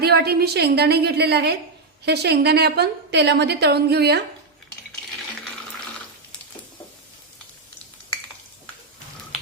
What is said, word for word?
अर्धी वाटी मी शेंगदाणे घेतलेले आहेत. हे शेंगदाणे आपण तेलामध्ये तळून घेऊया.